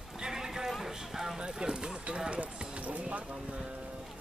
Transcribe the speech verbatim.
Give me the kijkers aan.